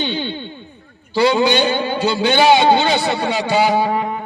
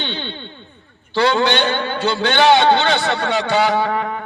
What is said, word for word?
तो मैं जो मेरा अधूरा सपना था